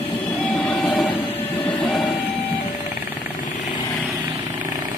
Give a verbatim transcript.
(no speech)